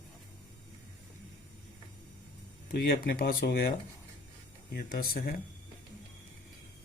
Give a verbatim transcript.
तो ये अपने पास हो गया, ये दस है।